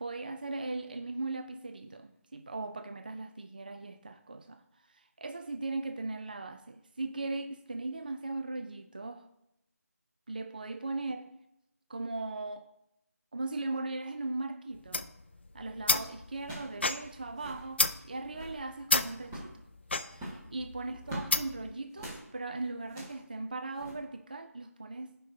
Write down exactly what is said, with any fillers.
Podía ser el, el mismo lapicerito, ¿sí? O para que metas las tijeras y estas cosas. Eso sí tiene que tener la base. Si queréis, tenéis demasiados rollitos, le podéis poner como, como si le ponieras en un marquito. A los lados izquierdo, derecho, abajo. Y arriba le haces como un techito. Y pones todos en rollitos, pero en lugar de que estén parados vertical, los pones